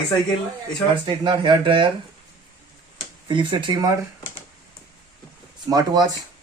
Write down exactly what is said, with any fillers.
cycle, hair straightener, hair dryer, ফিলিপসের trimmer, smart watch,